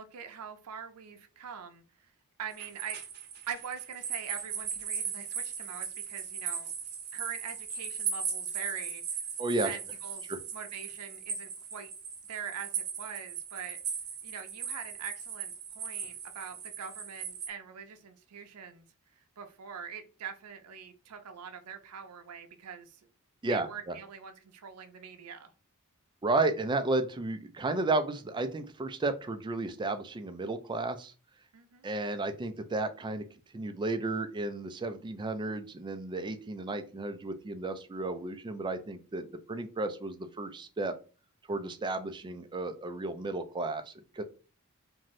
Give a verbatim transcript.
Look at how far we've come. I mean, I I was going to say everyone can read, and I switched to most because, you know, current education levels vary, Oh yeah, and people's sure. motivation isn't quite there as it was. But, you know, you had an excellent point about the government and religious institutions before. It definitely took a lot of their power away because they Yeah, weren't yeah. the only ones controlling the media. Right, and that led to kind of that was, I think, the first step towards really establishing a middle class, Hmm. and I think that that kinda continued later in the seventeen hundreds and then the eighteen and nineteen hundreds with the Industrial Revolution, but I think that the printing press was the first step towards establishing a a real middle class. It